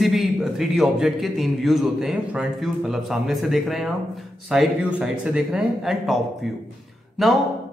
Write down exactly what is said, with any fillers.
किसी भी three D object के तीन व्यूज होते हैं, फ्रंट व्यू मतलब सामने से देख रहे हैं आप, साइड व्यू साइड से देख रहे हैं, एंड टॉप व्यू। नाउ